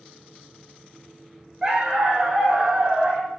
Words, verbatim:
(no speech)